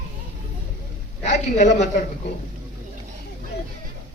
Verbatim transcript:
ಯಾಕೆ ಹಿಂಗೆಲ್ಲ ಮಾತಾಡ್ಬೇಕು?